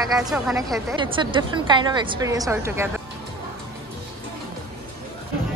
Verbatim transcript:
জায়গা আছে ওখানে খেতে। It's a different kind of experience all together.